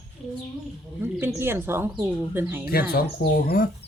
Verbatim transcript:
เป็นเทียนสองคู่เพิ่นให้มาเทียนสองคู่ฮะ